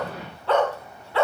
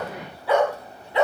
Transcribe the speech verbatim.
(no speech)